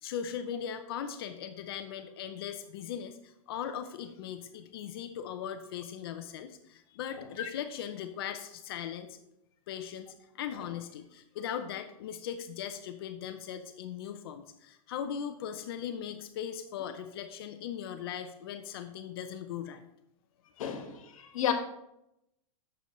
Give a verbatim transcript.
Social media, constant entertainment, endless busyness, all of it makes it easy to avoid facing ourselves. But reflection requires silence, patience, and honesty. Without that, mistakes just repeat themselves in new forms. How do you personally make space for reflection in your life when something doesn't go right? Yeah.